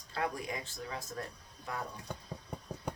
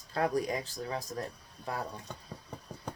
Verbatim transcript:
Probably actually the rest of that bottle.